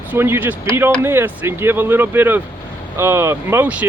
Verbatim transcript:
It's when you just beat on this and give a little bit of uh, motion.